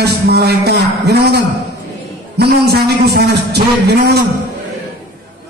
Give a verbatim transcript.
malaikat, gini ngoten. Menungsa niku sanes jin, gini ngoten.